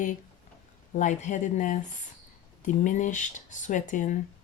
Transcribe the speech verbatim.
lightheadedness, diminished sweating,